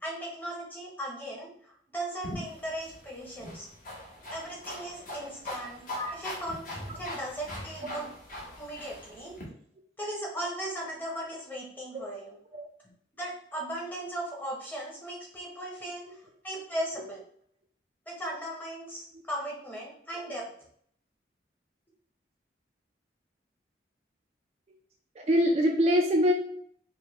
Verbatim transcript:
And technology again doesn't encourage patience. Everything is instant. If a conversation doesn't feel good immediately, there is always another one is waiting for you. That abundance of options makes people feel replaceable, which undermines commitment and depth. Re- replaceable